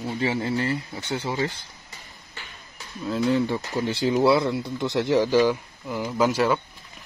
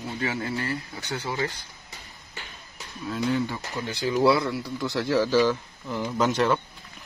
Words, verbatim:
Kemudian ini aksesoris. Nah, ini untuk kondisi luar, dan tentu saja ada uh, ban serep